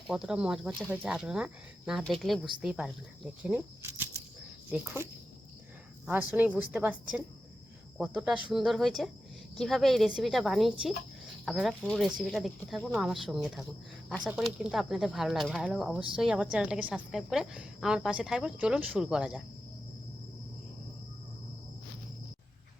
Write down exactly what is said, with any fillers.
কতটা মচমচে হয়েছে আপনারা না দেখলে বুঝতেই পারবেন না। দেখে নিন, দেখুন, আওয়াজ শুনেই বুঝতে পারছেন কতটা সুন্দর হয়েছে। কিভাবে এই রেসিপিটা বানিয়েছি আপনারা পুরো রেসিপিটা দেখতে থাকুন ও আমার সঙ্গে থাকুন। আশা করি কিন্তু আপনাদের ভালো লাগবে। ভালো লাগবে অবশ্যই আমার চ্যানেলটাকে সাবস্ক্রাইব করে আমার পাশে থাকবেন। চলুন শুরু করা যাক।